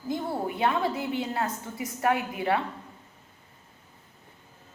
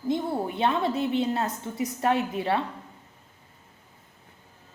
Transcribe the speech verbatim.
ನೀವು ಯಾವ ದೇವಿಯನ್ನು ಸ್ತುತಿಸ್ತಾ ಇದ್ದೀರಾ?